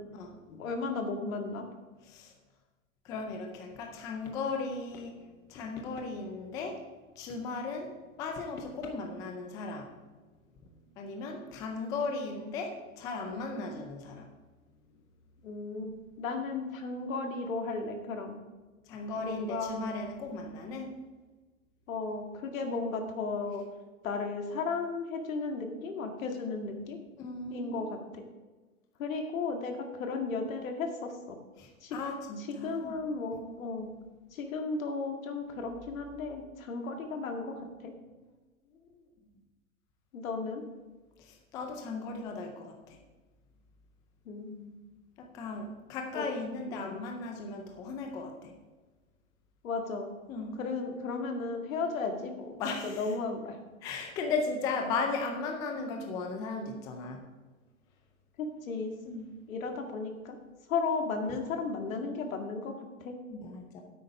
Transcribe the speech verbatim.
어. 얼마나 못 만나? 그럼 이렇게 할까? 장거리, 장거리인데 주말은 빠짐없이 꼭 만나는 사람. 아니면 단거리인데 잘 안 만나주는 사람. 음, 나는 장거리로 할래, 그럼. 장거리인데 뭔가, 주말에는 꼭 만나는? 어, 그게 뭔가 더 나를 사랑해주는 느낌? 아껴주는 느낌인 음. 것 같아. 그리고 내가 그런 연애를 했었어. 지, 아, 진짜? 지금은 뭐, 어, 지금도 좀 그렇긴 한데, 장거리가 난 것 같아. 너는? 나도 장거리가 나을 것 같아. 음, 약간 가까이 어, 있는데 안 만나주면 더 화날 것 같아. 맞아. 응. 그래, 그러면은 헤어져야지, 뭐. 진짜 너무한 거야. 근데 진짜 많이 안 만나는 걸 좋아하는 사람도 있잖아. 그치. 음. 이러다 보니까 서로 맞는 사람 만나는 게 맞는 것 같아. 맞아.